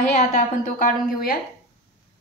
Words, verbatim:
आहे आता आपण तो काढून घेऊयात।